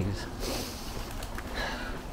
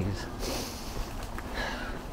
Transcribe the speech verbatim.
Niggas.